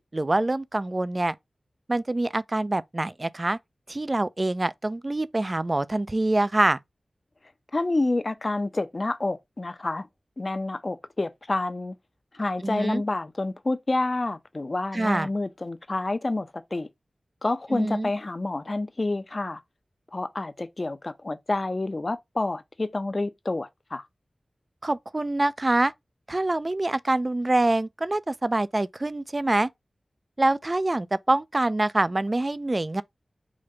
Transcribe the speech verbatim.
หรือว่าเริ่มกังวลเนี่ยมันจะมีอาการแบบไหนอะคะที่เราเองอะต้องรีบไปหาหมอทันทีอะค่ะถ้ามีอาการเจ็บหน้าอกนะคะแน่นหน้าอกเฉียบพลันหายใจอือฮึลำบากจนพูดยากหรือว่าหค่ะน้ามืดจนคล้ายจะหมดสติก็คอือฮึวรจะไปหาหมอทันทีค่ะเพราะอาจจะเกี่ยวกับหัวใจหรือว่าปอดที่ต้องรีบตรวจค่ะ ขอบคุณนะคะถ้าเราไม่มีอาการรุนแรงก็น่าจะสบายใจขึ้นใช่ไหมแล้วถ้าอยากจะป้องกันน่ะค่ะมันไม่ให้เหนื่อยง่าย